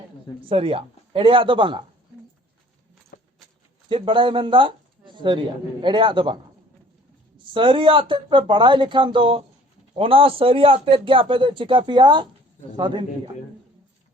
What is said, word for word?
சரியா எடையா தோபாங்க चेत बड़ाई मेंदा सरिया एड़िया दो बांगा सरिया तेत पे बड़ाई लिखान दो ओना सरिया तेत के आपे दो चिका पिया स्वाधीन पिया